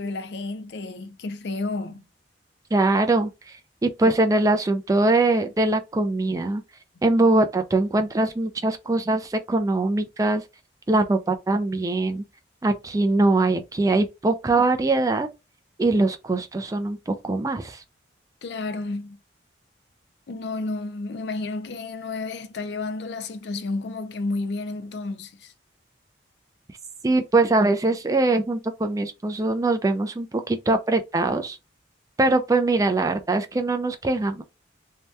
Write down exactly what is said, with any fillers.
de la gente, qué feo. Claro, y pues en el asunto de, de la comida, en Bogotá tú encuentras muchas cosas económicas, la ropa también. Aquí no hay, aquí hay poca variedad y los costos son un poco más. Claro, no, no, me imagino que Nueve está llevando la situación como que muy bien entonces. Sí, pues a veces eh, junto con mi esposo nos vemos un poquito apretados, pero pues mira, la verdad es que no nos quejamos.